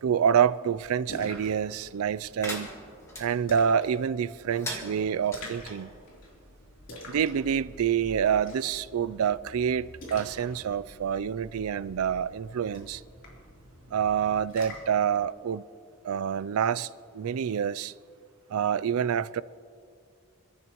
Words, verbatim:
to adopt to French ideas, lifestyle, and uh, even the French way of thinking. They believe they uh, this would uh, create a sense of uh, unity and uh, influence uh, that uh, would uh, last many years, uh, even after